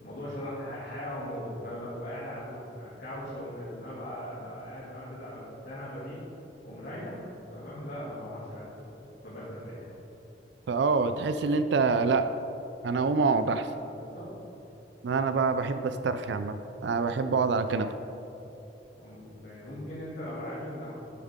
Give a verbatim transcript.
والله شرحت احياء وبقيت على طول في الجامعه وان انا بقى ابقى قاعد بقى كده في الكنبه دي ومريح تمام. لا ما بعرفش ارسم، ببقى تمام. فاه تحس ان انت، لا انا اقوم اقعد احسن. لا انا بقى بحب استرخي عامة، انا بحب اقعد على الكنبة. ممكن انت عارف ان